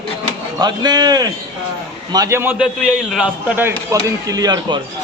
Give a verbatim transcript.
ভাগ্নে মাঝে মধ্যে তুই এই রাস্তাটা কদিন ক্লিয়ার কর।